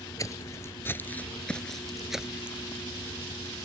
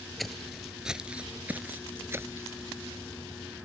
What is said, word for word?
(no speech)